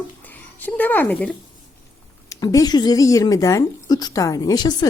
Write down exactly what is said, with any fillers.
Şimdi devam edelim. beş üzeri yirmiden üç tane yaşasın.